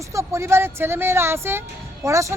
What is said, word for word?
সমস্ত পরিবারের ছেলেমেয়েরা আসে পড়াশোনা